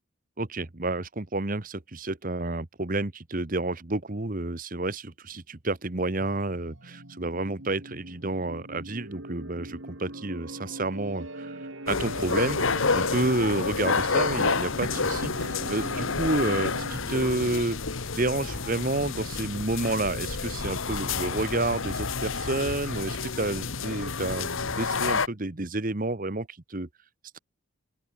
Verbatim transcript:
OK, bah, je comprends bien que ça puisse être un problème qui te dérange beaucoup, heu, c'est vrai, surtout si tu perds tes moyens, heu, ça doit vraiment pas être évident, heu, à vivre donc heu, bah, je compatis, heu, sincèrement, à ton problème. On peut, heu, regarder ça, mais il y a pas de souci. Heu, du coup, heu, ce qui te dérange vraiment dans ces moments-là, est-ce que c'est un peu le le regard des autres personnes? Est-ce que tu as des tu as décelé un peu des des éléments vraiment qui te